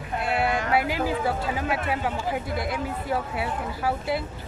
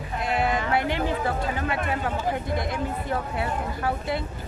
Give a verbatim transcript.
Uh, my name is Doctor Nomathemba Mokheti, the M E C of Health in Gauteng.